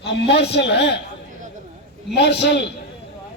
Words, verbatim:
अब मार्शल है, मार्शल